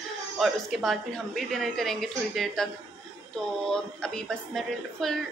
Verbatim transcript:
और उसके बाद फिर हम भी डिनर करेंगे थोड़ी देर तक। तो अभी बस मैं फुल